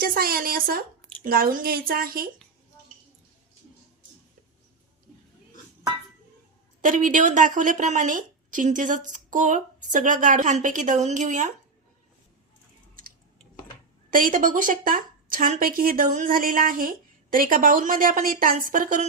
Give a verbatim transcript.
च्या साहाय्याने असं गाळून घ्यायचं आहे। तर व्हिडिओत दाखवल्याप्रमाणे चिंचेचा कोळ सगळं गाढ छानपैकी दळून घेऊया। तर इथे बघू शकता छानपैकी हे दळून झालेलं आहे। तर एका बाउल मध्ये आपण हे ट्रान्सफर करून